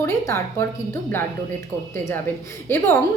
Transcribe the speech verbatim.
করে তারপর কিন্তু ব্লাড ডোনেট করতে যাবেন। এবং